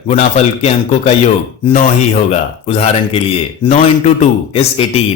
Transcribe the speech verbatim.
गुणाफल के अंकों का योग नौ ही होगा। उदाहरण के लिए नौ इंटू टू इज एटीन।